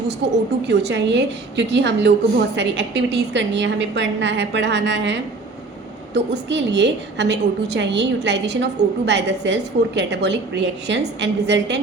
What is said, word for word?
उसको O two क्यों चाहिए, क्योंकि हम लोग को बहुत सारी एक्टिविटीज़ करनी है, हमें पढ़ना है, पढ़ाना है, तो उसके लिए हमें ओ टू चाहिए। Utilisation of O two by the sales for catabolic reactions and resultant